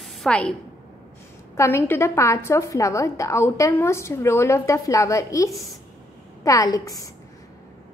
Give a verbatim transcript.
five. Coming to the parts of flower, the outermost roll of the flower is calyx.